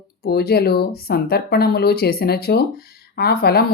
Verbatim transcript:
పూజలు సంతర్పణములు చేసినచో ఆ ఫలము